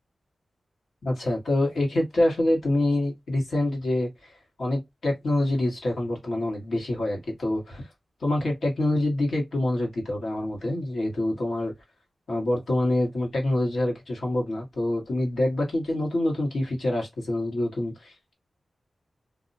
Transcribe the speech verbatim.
আচ্ছা, তো এক্ষেত্রে আসলে তুমি রিসেন্ট যে অনেক টেকনোলজির ইউজটা এখন বর্তমানে অনেক বেশি হয় আর কি, তো তোমাকে টেকনোলজির দিকে একটু মনোযোগ দিতে হবে আমার মতে। যেহেতু তোমার আহ, বর্তমানে তোমার টেকনোলজি ছাড়া কিছু সম্ভব না, তো তুমি দেখবা কি যে নতুন নতুন কি ফিচার আসতেছে, নতুন নতুন